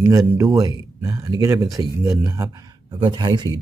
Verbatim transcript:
เงินด้วยนะอันนี้ก็จะเป็นสีเงินนะครับแล้วก็ใช้สี